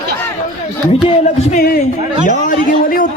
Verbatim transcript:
ವಿಜಯಲಕ್ಷ್ಮಿ ಯಾರಿಗೆ ಒಲಿಯುತ್ತ